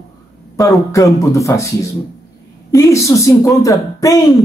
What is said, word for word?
para o campo do fascismo. Isso se encontra bem